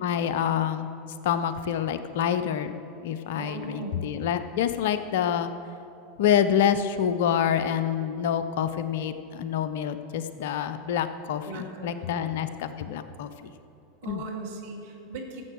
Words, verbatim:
My um, stomach feel like lighter if I drink tea. Like just like the with less sugar and no coffee mate, uh, no milk, just the black coffee, like the Nescafe black coffee.